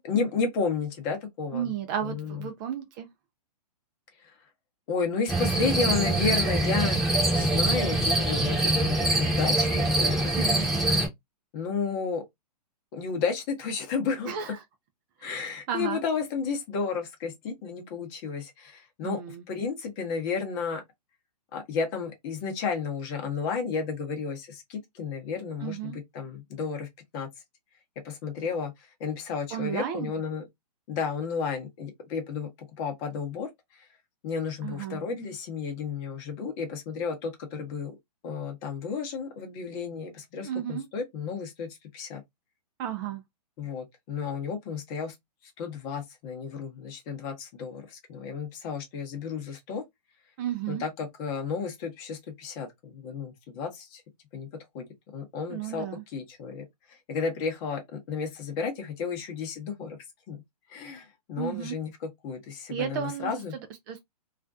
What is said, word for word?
Не не помните, да, такого? Нет, а вот в вы М. помните? Ой, ну из последнего, наверно, я не знаю, был удачный. Ну, неудачный точно был. Я Ага. пыталась там десять долларов скостить, но не получилось. Но, в М. принципе, наверно, а, я там изначально уже онлайн, я договорилась о скидке, наверно, может Мгм. быть, там долларов пятнадцать. Я посмотрела, я написала человеку, у Онлайн? него на да, онлайн. Я я поду покупала падлборд, мне нужен был Ага. второй для семьи, один у меня уже был. И я посмотрела тот, который был, э, там выложен в объявлении, я посмотрела, сколько он Мгм. стоит. Новый стоит сто пятьдесят. Ага. Вот. Ну, а у него, по-моему, стоял с сто двадцать, но я не вру. Значит, я двадцать долларов скинула. Я ему написала, что я заберу за сто, но Мгм. так как, э, новый стоит вообще сто пятьдесят, как бы, ну, сто двадцать типа не подходит. Он он Ну написал: да. "Окей", человек. И когда я приехала н на место забирать, я хотела еще десять долларов скинуть, но он уже Мгм. ни в какую. То есть, если И бы я, это наверно, он сразу сто д сто